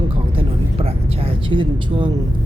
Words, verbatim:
ของถนนประชาชื่นช่วง